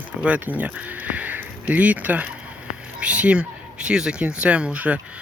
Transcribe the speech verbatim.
проведення літа. Всім, всі за кінцем вже